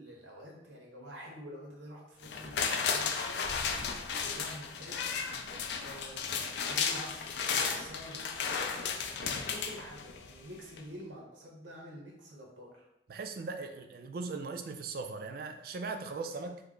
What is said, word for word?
الاوقات يعني يا جماعه حلو لو انت ده رحت ميكس النيل مع البساط ده عامل ميكس جبار. بحس ان ده الجزء اللي ناقصني في السفر، يعني انا شبعت خلاص سمك